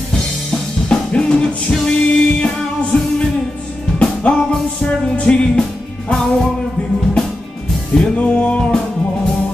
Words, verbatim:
In the chilly hours and minutes of uncertainty, I want to be in the warm